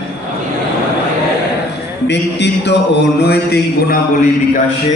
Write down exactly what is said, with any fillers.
ব্যক্তিত্ব ও নৈতিক গুণাবলী বিকাশে